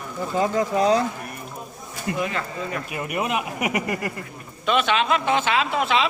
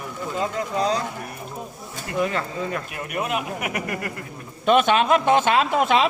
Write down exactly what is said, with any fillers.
ตัวสองตัวสองเออเนี่ยเออเนี่ยเกี่ยวเดียวนะตัวสามครับตัวสามตัวสาม